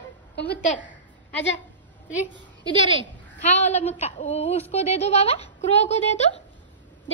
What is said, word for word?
कबूतर आजा, इधर है, खाओ वाला मक्का, उसको दे दो बाबा, क्रो को दे दो।